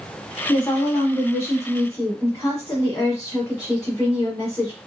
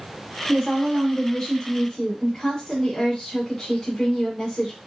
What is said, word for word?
He has all along been wishing to meet you and constantly urged Chokichi to bring you a message